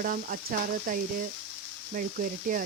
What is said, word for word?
അച്ചാറ്, തൈര്, മെഴുക്കുവരട്ടി